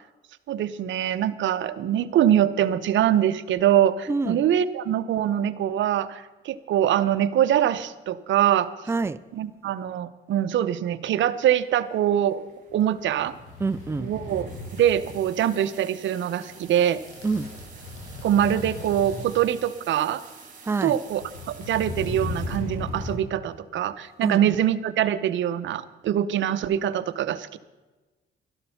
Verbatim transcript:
そうですね。なんか、猫によっても違うんですけど、ノルウうん。ェージャンの方の猫は、結構、あの、猫じゃらしとか、はい。なんかあの、うん、そうですね、毛がついた、こう、おもちゃうんうん。を、で、こう、ジャンプしたりするのが好きで、うん。こう、まるで、こう、小鳥とかと、はい。こう、じゃれてるような感じの遊び方とか、なんかネうん。ズミとじゃれてるような動きの遊び方とかが好き。